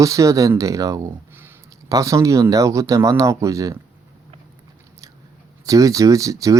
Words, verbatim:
썼어야 되는데 이라고. 박성기는 내가 그때 만나갖고 이제 저 저 저